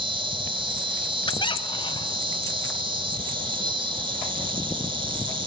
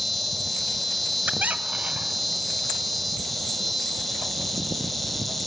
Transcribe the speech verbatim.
(no speech)